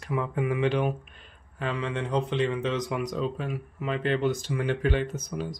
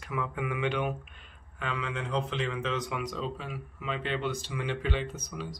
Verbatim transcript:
come up in the middle, um, and then hopefully when those ones open, I might be able just to manipulate this one as